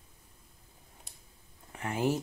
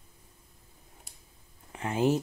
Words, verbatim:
Aí